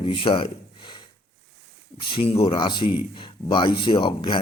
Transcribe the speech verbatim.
বিষয় সিংহ রাশি বাইশে অজ্ঞান